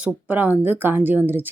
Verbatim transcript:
சூப்பராக வந்து காஞ்சி வந்துருச்சு.